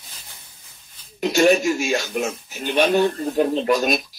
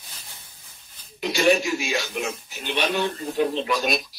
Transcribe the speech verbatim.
Itulah itu dia, belum. Ini baru gubernur Padang.